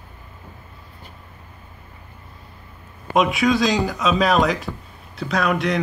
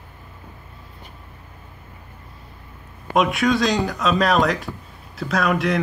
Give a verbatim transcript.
While choosing a mallet to pound in